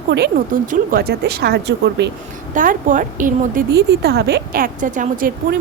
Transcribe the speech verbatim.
করে নতুন চুল গজাতে সাহায্য করবে। তারপর এর মধ্যে দিয়ে দিতে হবে এক চা চামচের পরিমাণ